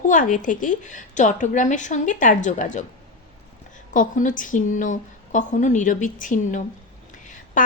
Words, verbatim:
বহু আগে থেকেই চট্টগ্রামের সঙ্গে তার যোগাযোগ, কখনো ছিন্ন কখনো নিরবিচ্ছিন্ন।